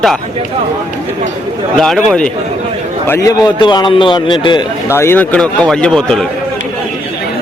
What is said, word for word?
ഇതാണ് പോരെ വലിയ പോത്ത് വേണമെന്ന് പറഞ്ഞിട്ട് ഈ നിൽക്കണൊക്കെ വലിയ പോത്തുകൾ.